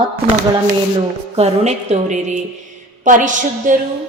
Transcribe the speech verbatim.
ಆತ್ಮಗಳ ಮೇಲೂ ಕರುಣೆ ತೋರಿರಿ. ಪರಿಶುದ್ಧರು